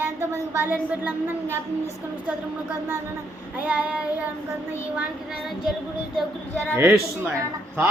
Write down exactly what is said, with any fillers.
ఎంతోమందికి బాలేని బిడ్డలందరినీ జ్ఞాపకం చేసుకుని స్తోత్రములు కొందాను అయ్యా అయ్యా అనుకుందా ఈ వానికి జలుబులు దగ్గులు జరాలు